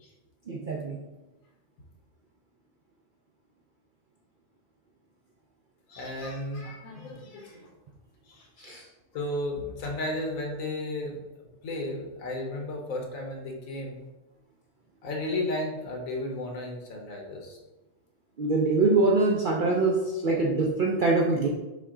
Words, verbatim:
Exactly. And so Sunrisers when they play, I remember first time when they came, I really liked uh, David Warner in Sunrisers. The David Warner Sunrisers is like a different kind of a game.